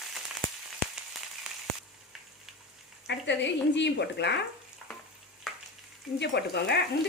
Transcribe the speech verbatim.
அடுத்தது இஞ்சியும் போட்டுக்கலாம். இஞ்சி போட்டுக்கோங்க. முந்திரி